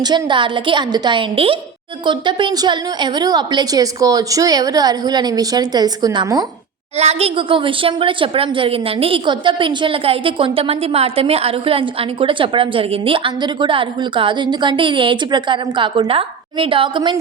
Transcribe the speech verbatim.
పింఛన్దారులకి అందుతాయండి. కొత్త పింఛన్లను ఎవరు అప్లై చేసుకోవచ్చు, ఎవరు అర్హులు అనే విషయాన్ని తెలుసుకుందాము. అలాగే ఇంకొక విషయం కూడా చెప్పడం జరిగిందండి. ఈ కొత్త పెన్షన్లకు అయితే కొంతమంది మాత్రమే అర్హులు అని కూడా చెప్పడం జరిగింది. అందరూ కూడా అర్హులు కాదు, ఎందుకంటే ఇది ఏజ్ ప్రకారం కాకుండా కొన్ని డాక్యుమెంట్